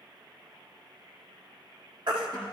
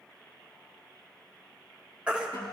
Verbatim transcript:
(no speech)